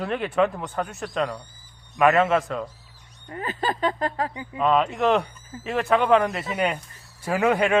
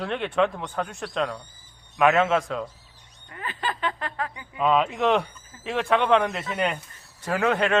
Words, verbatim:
저녁에 저한테 뭐 사주셨잖아. 마량 가서. 아 이거 이거 작업하는 대신에 전어회를